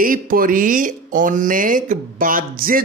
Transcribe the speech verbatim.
ଏହିପରି ଅନେକ ବାଜେ